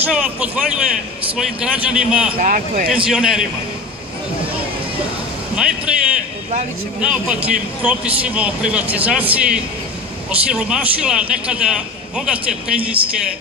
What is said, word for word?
Država podvaljuje svojim građanima, penzionerima. Najprije naopakim propisima o privatizaciji osiromašila nekada bogate penzijske